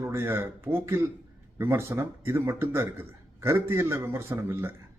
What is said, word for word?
போக்கில் விமர்சனம் இது மட்டும்தான் இருக்குது. கருத்தியல்ல விமர்சனம் இல்லை.